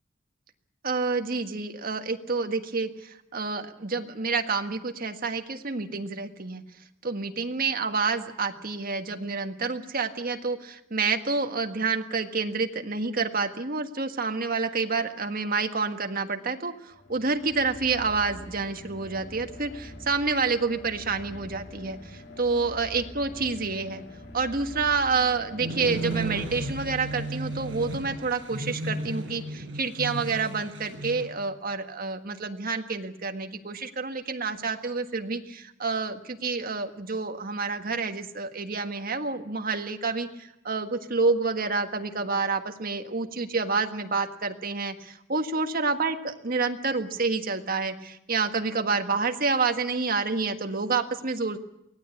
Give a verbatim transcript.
अ, जी, जी। अ, एक तो देखिए अ, जब मेरा काम भी कुछ ऐसा है कि उसमें मीटिंग्स रहती हैं, तो मीटिंग में आवाज़ आती है, जब निरंतर रूप से आती है तो मैं तो अ, ध्यान क केंद्रित नहीं कर पाती हूँ और जो सामने वाला कई बार हमें माइक ऑन करना पड़ता है, तो उधर की तरफ ये आवाज़ जानी शुरू हो जाती है और फिर सामने वाले को भी परेशानी हो जाती है। तो अ, एक तो चीज़ ये है और दूसरा अ, देखिए जब मैं मेडिटेशन वगैरह करती हूँ, तो वो तो मैं थोड़ा कोशिश करती हूँ कि खिड़कियाँ वगैरह बंद करके अ, और अ, मतलब ध्यान केंद्रित करने की कोशिश करूँ, लेकिन ना चाहते हुए फिर भी अ, क्योंकि अ, जो हमारा घर है जिस एरिया में है वो मोहल्ले का भी अ, कुछ लोग वगैरह कभी-कभार आपस में ऊँची-ऊँची आवाज़ में बात करते हैं। वो शोर-शराबा एक निरंतर रूप से ही चलता है या कभी-कभार बाहर से आवाज़ें नहीं आ रही हैं तो लोग आपस में ज़ोर